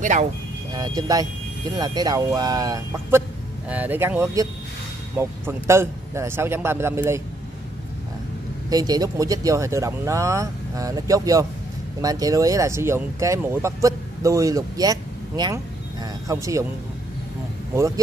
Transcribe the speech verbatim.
Cái đầu à, trên đây chính là cái đầu à, bắt vít à, để gắn mũi bắt vít một phần tư, đây là sáu chấm ba mươi lăm mi-li-mét. À, khi anh chị đút mũi vít vô thì tự động nó à, nó chốt vô. Nhưng mà anh chị lưu ý là sử dụng cái mũi bắt vít đuôi lục giác ngắn, à, không sử dụng mũi bắt vít